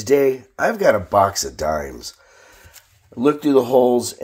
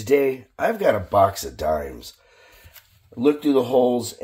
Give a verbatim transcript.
Today, I've got a box of dimes. Look through the holes